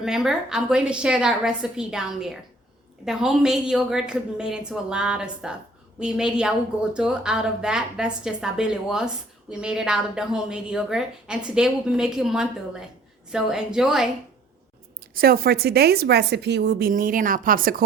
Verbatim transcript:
Remember, I'm going to share that recipe down there. The homemade yogurt could be made into a lot of stuff. We made yaourt goto out of that. That's just abelewas. We made it out of the homemade yogurt. And today we'll be making mantole. So enjoy. So for today's recipe, we'll be needing our popsicle